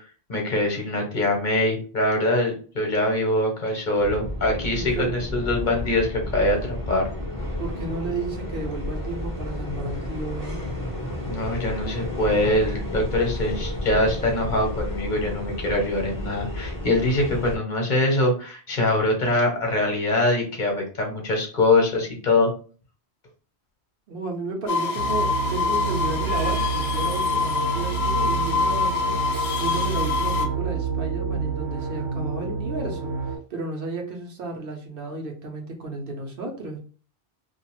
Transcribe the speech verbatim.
me quedé sin una tía May. La verdad, yo ya vivo acá solo. Aquí estoy con Pero, estos dos bandidos que acabé de atrapar. ¿por qué no le dice que devuelva el tiempo para salvar al tío Ben? No, ya no se puede. El Doctor Strange ya está enojado conmigo, ya no me quiere ayudar en nada. Y él dice que cuando uno hace eso, se abre otra realidad y que afecta muchas cosas y todo. Uh, a mí me parece que eso, que eso se vio en la Batman, yo la última vez que la estuve viendo es una de la última película de Spider-Man en donde se acababa el universo, pero no sabía que eso estaba relacionado directamente con el de nosotros.